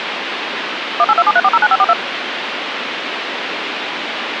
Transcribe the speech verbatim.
(no speech)